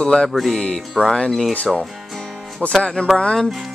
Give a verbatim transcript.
Celebrity Brian Niesel. What's happening, Brian?